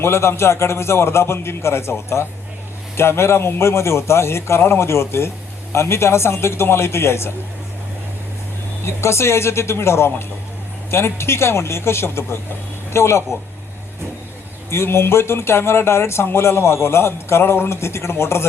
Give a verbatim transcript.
मुलात आमच्या अकॅडमीचा वर्धापन दिन करायचा होता. कॅमेरा मुंबईमध्ये होता, हे कराडमध्ये होते आणि मी त्यांना सांगतो की तुम्हाला इथे यायचं. कसं यायचं ते तुम्ही ठरवा म्हटलं. त्याने ठीक आहे म्हटलं, एकच शब्द प्रयोग करा, ठेवला फोन. मुंबईतून कॅमेरा डायरेक्ट सांगोल्याला मागवला, कराडवरून ते तिकडे मोटर